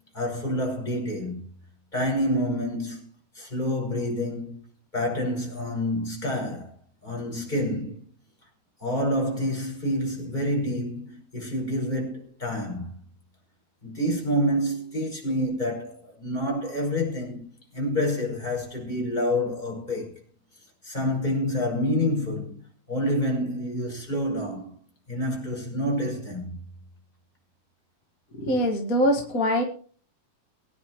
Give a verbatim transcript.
are full of detail. Tiny movements, slow breathing, patterns on sky, on skin. All of this feels very deep if you give it time. These moments teach me that not everything impressive has to be loud or big. Some things are meaningful only when you slow down enough to notice them. Yes, those quiet